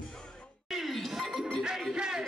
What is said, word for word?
A K